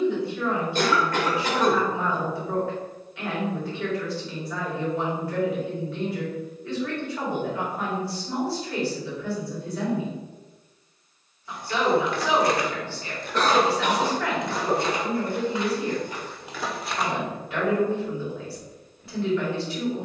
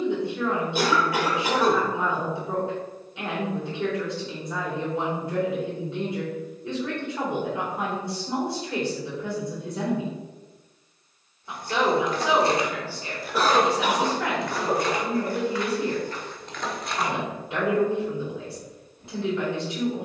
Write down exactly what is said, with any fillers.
that the Huron encampment was but a short half mile up the brook; and, with the characteristic anxiety of one who dreaded a hidden danger, he was greatly troubled at not finding the smallest trace of the presence of his enemy. "Not so, not so," returned the Scarecrow. "He sends his friend to let you know that he is here." Colin darted away from the blaze, attended by his two only